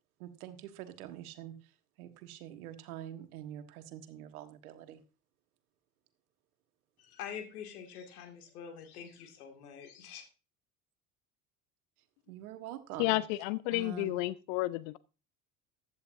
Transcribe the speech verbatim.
And thank you for the donation. I appreciate your time and your presence and your vulnerability. I appreciate your time as well, and thank you so much. You are welcome. Tianti, I'm putting the Um, link for the device